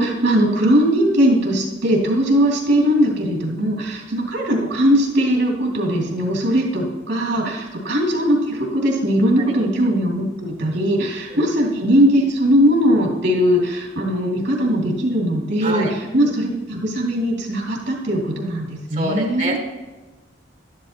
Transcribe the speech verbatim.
まあ、あのクローン人間として登場はしているんだけれども、その彼らの感じていることですね、恐れとか、感情の起伏ですね、いろんなことに興味を持っていたり、まさに人間そのものっていうあの見方もできるので、はい。まあ、それが慰めにつながったっていうことなんですそうですね。ね。